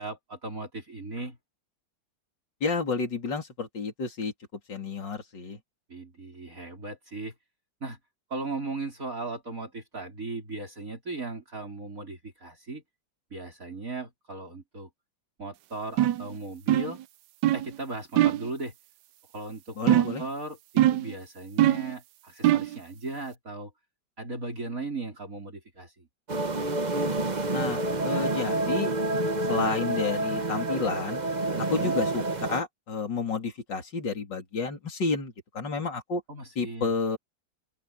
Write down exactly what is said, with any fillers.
Eee, otomotif ini? Ya boleh dibilang seperti itu sih, cukup senior sih. Widih, hebat sih. Nah, kalau ngomongin soal otomotif tadi, biasanya tuh yang kamu modifikasi, biasanya kalau untuk motor atau mobil eh, kita bahas motor dulu deh. Kalau untuk Boleh boleh. motor, itu biasanya aksesorisnya aja atau ada bagian lain nih yang kamu modifikasi? Nah, eee, jadi selain dari tampilan, aku juga suka, eee, memodifikasi dari bagian mesin gitu, karena memang aku Oh, mesin. tipe